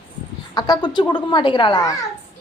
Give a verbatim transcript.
அக்கா குச்சி கொடுக்க மாட்டேங்கிறாளா?